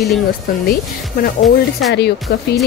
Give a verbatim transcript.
Feeling వస్తుంది. మన old sari యొక్క ఫీలింగ్